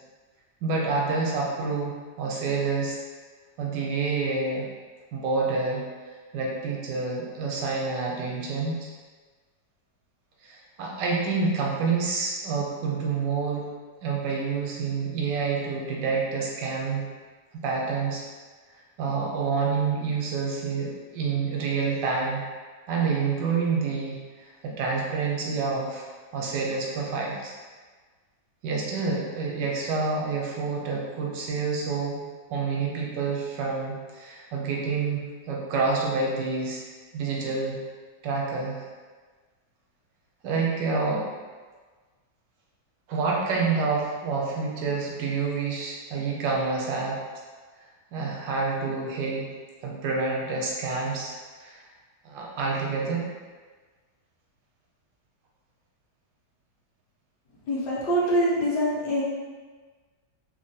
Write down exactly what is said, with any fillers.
but others approve or say less or the way a border like teacher assign attention. I I think companies uh, could do more uh, by using A I to detect the scam patterns, uh, warning users i- in real time, and improving the uh, transparency of uh, sellers' profiles. Yes, still, uh, extra effort uh, could save so many people from uh, getting uh, crossed by these digital trackers. Like, uh, what kind of, of features do you wish uh, e-commerce apps uh, have to help uh, prevent uh, scams uh, altogether? If I could re- design a